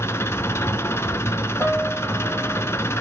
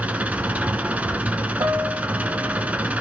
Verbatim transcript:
(no speech)